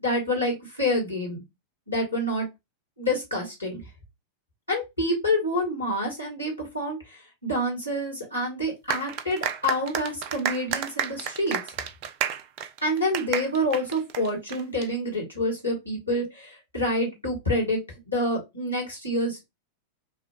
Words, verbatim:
that were like fair game, that were not disgusting. And people wore masks and they performed dances and they acted out as comedians in the streets. And then there were also fortune telling rituals where people tried to predict the next year's